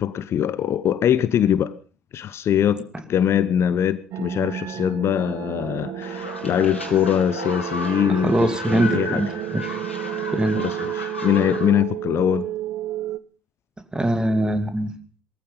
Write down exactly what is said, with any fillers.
فكر فيه بقى. و- و- اي كاتيجوري بقى، شخصيات، جماد، نبات، مش عارف، شخصيات بقى، لعيبة كورة، سياسيين، خلاص فهمت اي فهمت حاجة. ماشي. فهمت. خلاص ماشي، مين هي... مين هيفكر الاول؟ آه